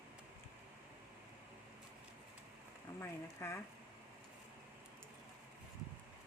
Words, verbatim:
เอาใหม่นะคะ